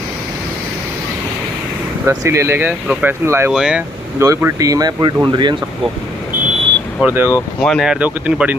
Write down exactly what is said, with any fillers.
रस्सी ले ले गए, प्रोफेशनल आए हुए हैं, जो भी पूरी टीम है पूरी ढूंढ रही है इन सबको। और देखो वहाँ नहर देखो कितनी बड़ी